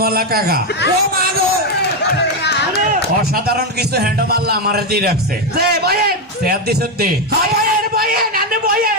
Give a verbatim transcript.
কাকা ও মাগো অসাধারণ কিছু হ্যান্ড মারলা আমারে দিয়ে রাখছে যে বয়েন সে দিছতে হ্যাঁ বয়েন বয়েন আনে বয়েন